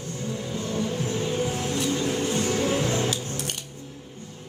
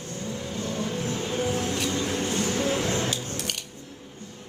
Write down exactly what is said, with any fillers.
(no speech)